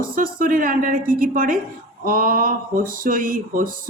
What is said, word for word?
হস্যস্থলীর আন্ডারে কি কি পড়ে? অ, হস্য ই, হস্য